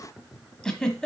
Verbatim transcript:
(no speech)